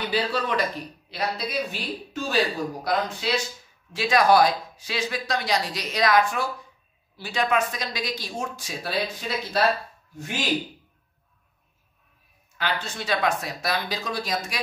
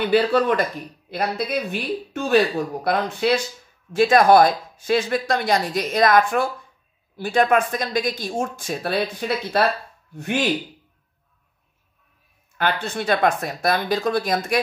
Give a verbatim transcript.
বের করবোটা কি, এখান থেকে ভি টু বের করব, কারণ শেষ যেটা হয় শেষ বেগ তো আমি জানি যে এরা আঠেরো মিটার পার সেকেন্ড বেগে কি উঠছে, তাহলে সেটা কি তার ভি আটত্রিশ মিটার পার সেকেন্ড, তাই আমি বের করবো কি এখান থেকে